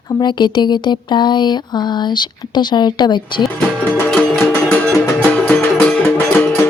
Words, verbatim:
আমরা খেতে খেতে প্রায় আটটা সাড়ে আটটা বাজছে।